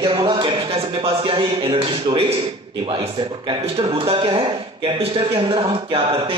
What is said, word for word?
क्या बोला, कैपेसिटेंस अपने पास क्या है, एनर्जी स्टोरेज डिवाइस है। और कैपेसिटर होता क्या है, कैपेसिटर के अंदर हम क्या करते हैं,